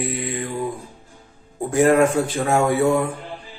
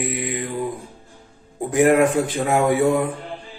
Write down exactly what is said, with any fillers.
hubiera reflexionado yo